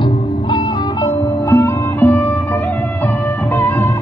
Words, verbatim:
(no speech)